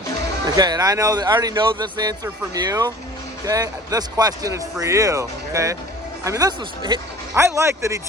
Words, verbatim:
Okay, and I know that I already know this answer from you. Okay, this question is for you. Okay, I mean this was. I like that he